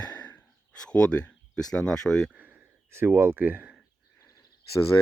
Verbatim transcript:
сходи після нашої сівалки С З